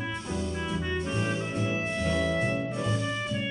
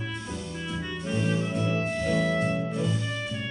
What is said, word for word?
(no speech)